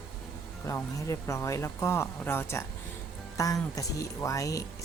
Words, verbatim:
กรองให้เรียบร้อยแล้วก็เราจะตั้งกะทิไว้